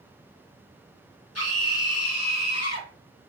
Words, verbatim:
(no speech)